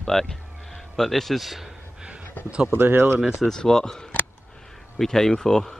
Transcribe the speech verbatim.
back. But this is the top of the hill, and this is what we came for.